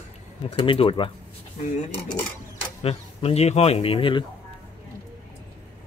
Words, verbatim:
มันคือไม่ดูดวะเออไม่ดูดนะมันยี่ห้ออย่างดีไม่ใช่หรือ